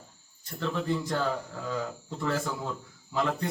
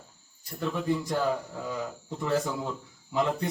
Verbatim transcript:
छत्रपतींच्या पुतळ्यासमोर मला ती